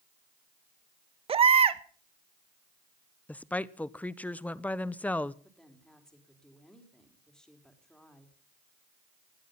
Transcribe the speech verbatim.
The spiteful creatures went by themselves. But then Patsy could do anything if she but tried.